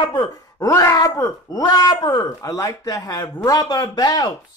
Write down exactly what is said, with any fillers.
Rubber, rubber, rubber. I like to have rubber belts.